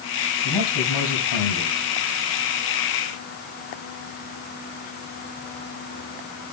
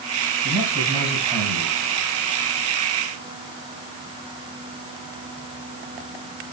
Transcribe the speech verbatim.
Not as much as candy.